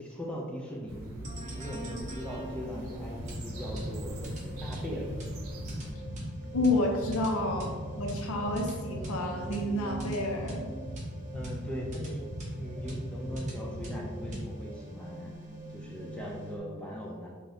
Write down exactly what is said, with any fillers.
说到迪士尼，你有没有知道这段 I P 叫做大贝尔？我知道，我超喜欢琳娜贝尔。嗯，对，你能不能描述一下你为什么会喜欢就是这样一个玩偶呢？